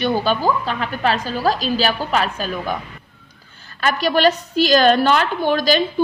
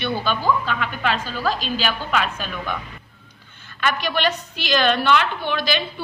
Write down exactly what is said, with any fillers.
जो होगा वो कहाँ पे पार्सल होगा, इंडिया को पार्सल होगा। अब क्या बोला, नॉट मोर देन टू